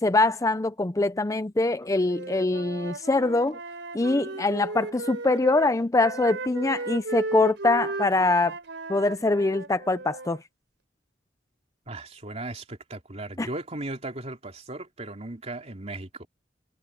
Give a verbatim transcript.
se va asando completamente el, el cerdo y en la parte superior hay un pedazo de piña y se corta para poder servir el taco al pastor. Ah, suena espectacular. Yo he comido tacos al pastor, pero nunca en México.